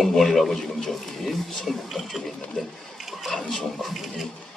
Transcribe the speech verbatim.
원이라고 지금 저기 성북동 쪽에 있는데 그 간송 그분이